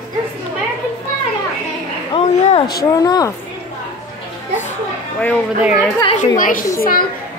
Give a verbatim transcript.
There's an American flag out there. Oh yeah, sure enough. This one. Way over there. Oh, my graduation song.